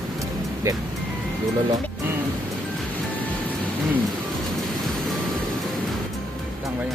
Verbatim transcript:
เด็ดดูร้อนๆอืมอืมตั้งไว้